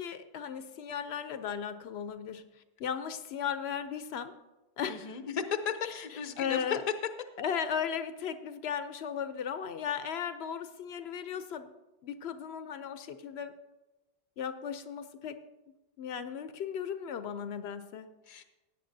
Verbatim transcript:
Belki, hani, sinyallerle de alakalı olabilir. Yanlış sinyal verdiysem Hı hı. Üzgünüm. eee, eee, öyle bir teklif gelmiş olabilir ama ya, eğer doğru sinyali veriyorsa bir kadının, hani, o şekilde yaklaşılması pek, yani, mümkün görünmüyor bana nedense.